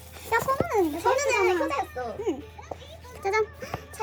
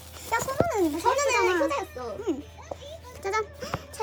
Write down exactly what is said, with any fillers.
야, 손은 손에는 효자였어. 응. 짜잔.